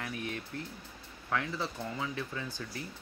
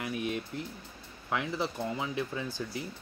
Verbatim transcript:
and A P. Find the common difference D.